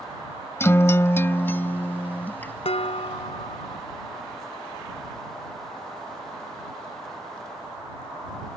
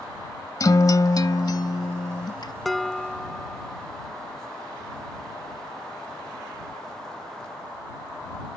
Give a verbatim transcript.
(no speech)